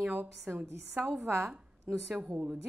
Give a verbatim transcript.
a opção de salvar no seu rolo de